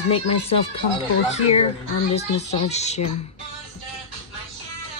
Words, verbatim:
Make myself comfortable here on this massage chair.